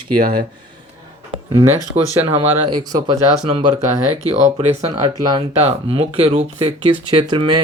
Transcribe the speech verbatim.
किया है। Next question हमारा एक सौ पचास नंबर का है कि ऑपरेशन अटलांटा मुख्य रूप से किस क्षेत्र में